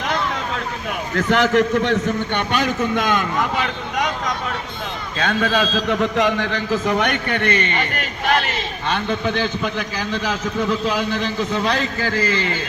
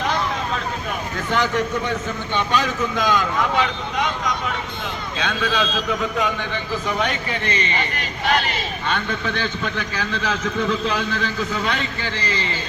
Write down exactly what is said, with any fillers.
విశాఖ ఉక్కు పరిశ్రమను కాపాడుకుందాం కాపాడుకుందాం కాపాడుకుందాం కేంద్ర రాష్ట్ర ప్రభుత్వాల నిరంకుశ వైఖరి ఆంధ్రప్రదేశ్ పట్ల కేంద్ర రాష్ట్ర ప్రభుత్వాల నిరంకుశ వైఖరి